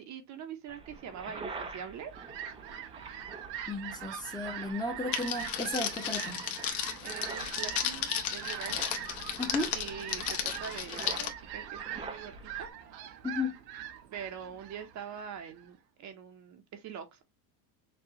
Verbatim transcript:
¿Y tú no viste una que se llamaba Insaciable? Insaciable. No, creo que no. ¿Esa de qué trata? Es Leslie, es de Ryan. Uh-huh. Y se trata de la chica que es muy gordita. Uh-huh. Pero un día estaba en, en un estilo Oxxo.